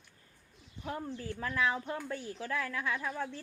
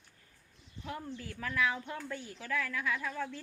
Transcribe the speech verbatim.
เพิ่มบีบมะนาวเพิ่มไปอีกก็ได้นะคะถ้าว่า